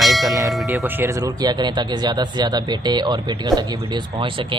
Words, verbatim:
Subscribe कर लें और वीडियो को शेयर ज़रूर किया करें ताकि ज़्यादा से ज़्यादा बेटे और बेटियों तक ये वीडियोज़ पहुँच सकें।